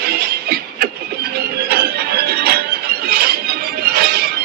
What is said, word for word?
(no speech)